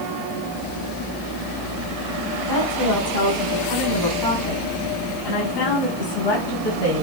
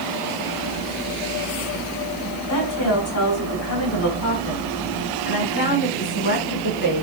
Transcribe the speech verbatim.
That tale tells of the coming of a prophet, and I found that he selected the faith